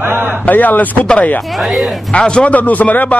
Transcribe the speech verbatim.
ayaa la isku daraya caasimadda dhuusamareeb